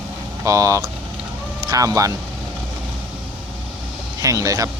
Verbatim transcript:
พอข้ามวันแห้งเลยครับ